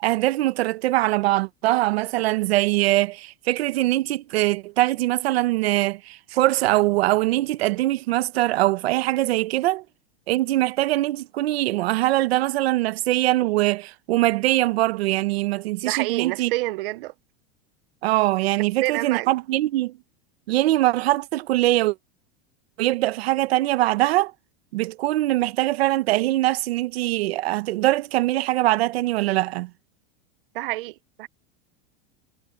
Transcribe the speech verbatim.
اهداف مترتبة على بعضها، مثلا زي فكرة ان انت تاخدي مثلا كورس او او ان انت تقدمي في ماستر او في اي حاجة زي كده. انت محتاجة ان انت تكوني مؤهلة لده مثلا نفسيا و... وماديا برضو، يعني ما ده تنسيش ان حقيقي انت. نفسيا بجد. اه يعني نفسيا فكرة اهم ان حاجة. حد ينهي ينهي مرحلة الكلية ويبدأ في حاجة تانية بعدها، بتكون محتاجة فعلا تأهيل نفسي ان انت هتقدري تكملي حاجة بعدها تاني ولا لأ. ده حقيقي.